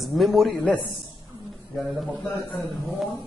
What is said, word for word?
memory less. يعني لما طلعت انا من هون